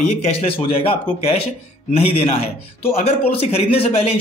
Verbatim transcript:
ये कैशलेस हो जाएगा, आपको कैश नहीं देना है। तो अगर पॉलिसी खरीदने से पहले